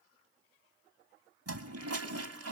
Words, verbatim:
(no speech)